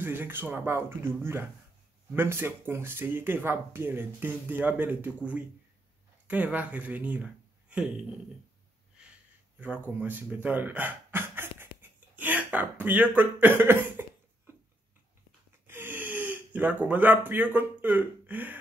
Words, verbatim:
les gens qui sont là-bas autour de lui, là, même ses conseillers, quand il va bien les dindins, il va bien les découvrir. Quand il va revenir, là, hey, il va commencer maintenant à prier contre eux. Il va commencer à prier contre eux.